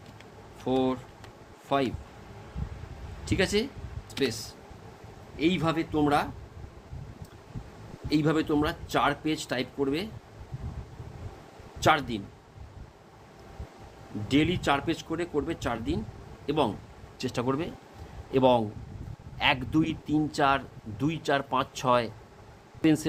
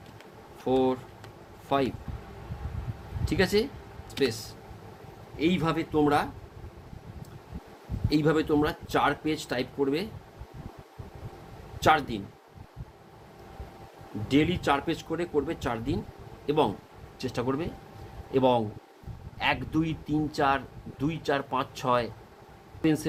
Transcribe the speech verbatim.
Four five, ঠিক আছে। বেশ, এইভাবে তোমরা এইভাবে তোমরা চার পেজ টাইপ করবে, চার দিন ডেলি চার পেজ করে করবে চার দিন, এবং চেষ্টা করবে, এবং এক দুই তিন চার দুই চার পাঁচ ছয়